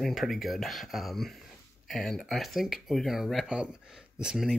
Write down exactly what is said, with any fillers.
pretty good. Um, and I think we're going to wrap up this mini